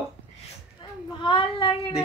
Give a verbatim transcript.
ভাল লাগে না।